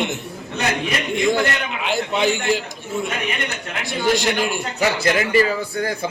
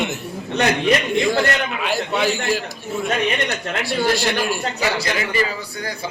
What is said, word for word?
ಆಯ್ತು ಈಗ ಏನಿಲ್ಲ ಚರಂಡಿ ವ್ಯವಸ್ಥೆ